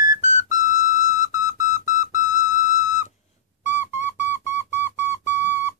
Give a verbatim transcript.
(no speech)